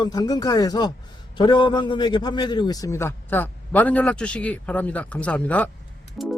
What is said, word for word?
당근카에서 저렴한 금액에 판매해드리고 있습니다. 자, 많은 연락 주시기 바랍니다. 감사합니다.